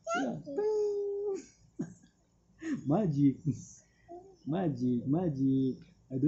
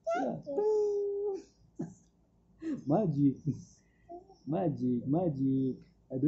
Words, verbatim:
Magic, magic, magic.